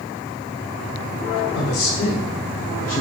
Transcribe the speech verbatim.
of a sting.